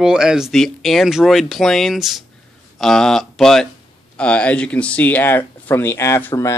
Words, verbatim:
as the Android planes, uh, but uh, as you can see from the aftermath,